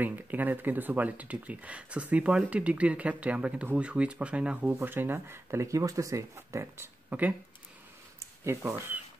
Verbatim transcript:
এখানে কিন্তু superlative degree. So superlative ডিগ্রির ক্ষেত্রে আমরা কিন্তু হু হুইচ বসাই না, হু বসাই না, তাহলে কি বসতেছে দ্যাট। ওকে, এরপর